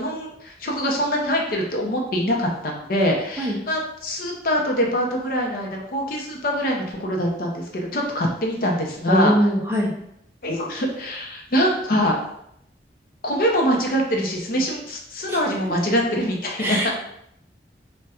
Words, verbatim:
食がそんなに入ってるって思っていなかったんで、はい、まあ、スーパーとデパートぐらいの間、高級スーパーぐらいのところだったんですけど、ちょっと買ってみたんですが、はい、なんか米も間違ってるし、酢飯も酢の味も間違ってるみたいな。